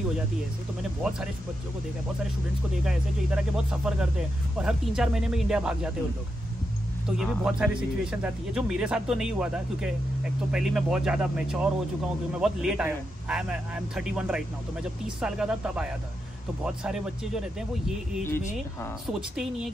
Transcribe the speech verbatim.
हो जाती है ऐसे। तो मैंने बहुत सारे बच्चों को देखा है, बहुत सारे स्टूडेंट्स को देखा है ऐसे जो इधर आके बहुत सफ़र करते हैं और हर तीन चार महीने में इंडिया भाग जाते हैं उन लोग। तो ये भी बहुत सारी सिचुएशंस आती है जो मेरे साथ तो नहीं हुआ था, क्योंकि एक तो पहले मैं बहुत ज़्यादा मैच्योर हो चुका हूँ, क्योंकि मैं बहुत लेट आया हूँ। I am I am thirty one right now. तो मैं जब तीस साल का था तब आया था। तो बहुत सारे बच्चे जो रहते हैं वो ये एज में हाँ। सोचते ही नहीं है